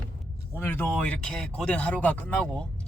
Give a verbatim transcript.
오늘도 이렇게 고된 하루가 끝나고